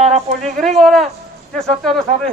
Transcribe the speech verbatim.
Para Poligrígoras και στο τέλος θα βρει.